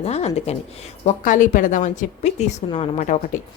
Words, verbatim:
అందుకని ఒక్కాలి పెడదామని చెప్పి తీసుకున్నాం అనమాట ఒకటి.